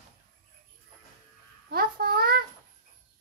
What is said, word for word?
Rafa!